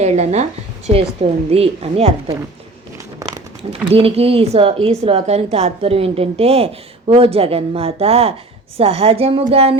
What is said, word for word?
హేళన చేస్తుంది అని అర్థం. దీనికి ఈ శ్లో ఈ శ్లోకానికి తాత్పర్యం ఏంటంటే, ఓ జగన్మాత, సహజముగానే